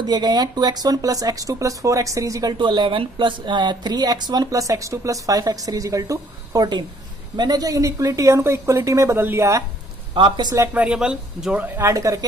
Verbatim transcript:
दिए गए हैं to x one plus x two plus four x three is equal to eleven plus three x one plus x two plus five x three is equal to fourteen. मैंने जो inequality है उनको equality में बदल लिया है आपके सिलेक्ट वेरिएबल जो ऐड करके